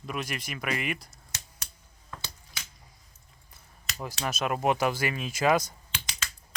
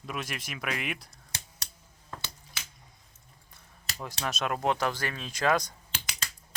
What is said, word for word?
Друзі, всім привіт! Ось наша робота в зимній час.